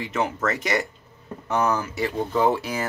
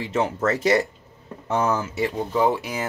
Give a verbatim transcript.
you don't break it. Um, it will go in